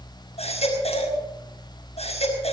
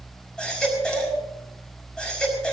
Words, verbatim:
(no speech)